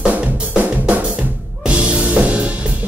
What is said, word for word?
(no speech)